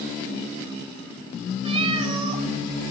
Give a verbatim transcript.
(no speech)